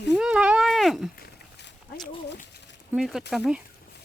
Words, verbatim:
Ừ, thôi. Mấy cột cà phê.